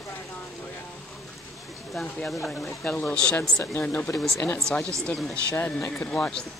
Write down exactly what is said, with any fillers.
Down at the other ring, they've got a little shed sitting there and nobody was in it, so I just stood in the shed and I could watch the